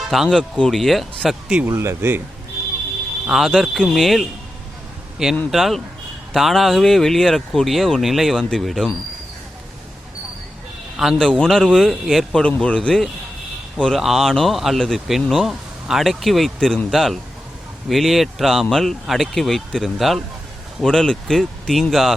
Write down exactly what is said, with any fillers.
தாங்கக்கூடிய சக்தி உள்ளது. அதற்கு மேல் என்றால் தானாகவே வெளியேறக்கூடிய ஒரு நிலை வந்துவிடும். அந்த உணர்வு ஏற்படும் பொழுது ஒரு ஆணோ அல்லது பெண்ணோ அடக்கி வைத்திருந்தால், வெளியேற்றாமல் அடக்கி வைத்திருந்தால் உடலுக்கு தீங்காக